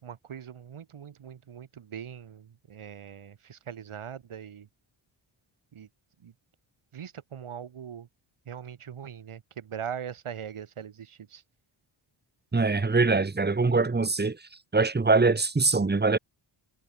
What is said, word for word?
uma coisa muito, muito, muito, muito bem é, fiscalizada e, e, e vista como algo realmente ruim, né? Quebrar essa regra se ela existisse. É, é verdade, cara. Eu concordo com você. Eu acho que vale a discussão, né? Vale